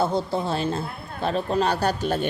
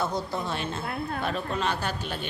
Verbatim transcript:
আহত হয় না, কারো কোনো আঘাত লাগে।